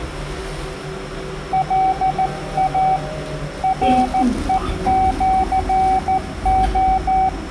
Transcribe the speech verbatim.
(no speech)